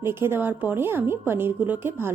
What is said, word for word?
রেখে দেওয়ার পরে আমি পনিরগুলোকে ভালো